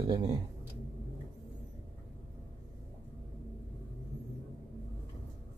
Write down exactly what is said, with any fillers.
aja nih.